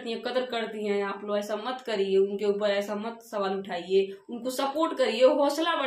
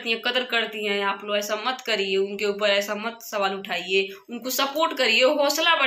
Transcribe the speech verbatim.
कदर करती हैं आप लोग, ऐसा मत करिए, उनके ऊपर ऐसा मत सवाल उठाइए, उनको सपोर्ट करिए, हौसला